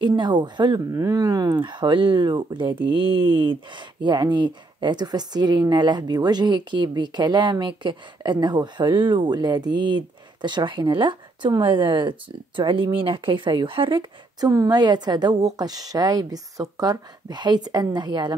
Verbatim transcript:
إنه حلو. مم حلو لذيذ، يعني تفسرين له بوجهك بكلامك أنه حلو لذيذ، تشرحين له ثم تعلمينه كيف يحرك، ثم يتذوق الشاي بالسكر بحيث أنه يعلم